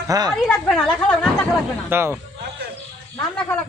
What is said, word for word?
হ্যাঁ লাগবে না, লেখা লাগবে না, লেখা লাগবে না, দাও নাম লেখা লাগবে।